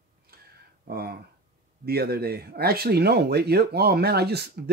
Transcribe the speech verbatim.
uh, the other day. Actually, no, wait, you, oh man, I just...